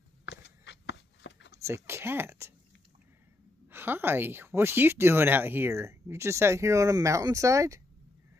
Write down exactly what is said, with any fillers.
It's a cat. Hi, what are you doing out here? You just out here on a mountainside?